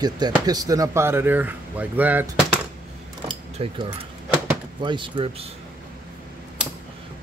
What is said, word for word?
Get that piston up out of there like that. Take our vice grips,